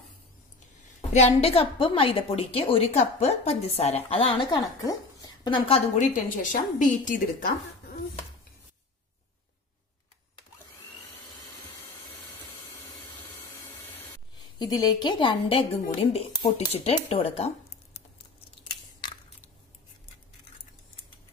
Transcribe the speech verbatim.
രണ്ട് കപ്പ് മൈദപ്പൊടിക്ക് ഒരു കപ്പ് പഞ്ചസാര, അതാണ് കണക്ക്. അപ്പൊ നമുക്ക് അതും കൂടി ഇട്ടതിന് ശേഷം ബീറ്റ് ചെയ്തെടുക്കാം. ഇതിലേക്ക് രണ്ട് എഗ്ഗും കൂടി പൊട്ടിച്ചിട്ട് ഇട്ട് കൊടുക്കാം.